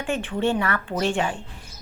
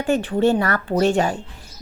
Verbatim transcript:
যাতে ঝরে না পড়ে যায়।